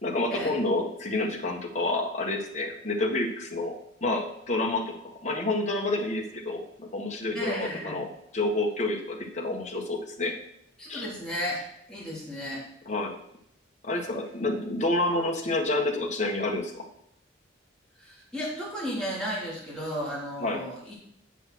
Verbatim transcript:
なんかまた今度、次の時間とかは、あれですね、ネットフリックスの、まあ、ドラマとか、まあ、日本のドラマでもいいですけど、なんか面白いドラマとかの情報共有とかできたら面白そうですね。そうですね。いいですね。はい。あれですか、なドラマの好きなジャンルとかちなみにあるんですか？いや、特にね、ないですけど、あはい。の、い